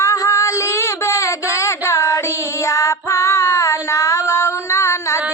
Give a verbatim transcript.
हाली बेगे डड़िया फा